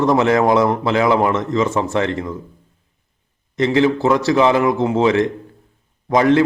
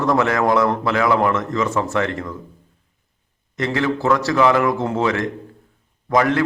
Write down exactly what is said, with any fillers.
മലയാളം മലയാളമാണ് ഇവർ സംസാരിക്കുന്നത്. എങ്കിലും കുറച്ചു കാലങ്ങൾക്ക് മുമ്പ് വരെ വള്ളി